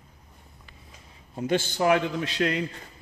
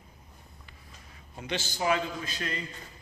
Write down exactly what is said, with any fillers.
On this side of the machine,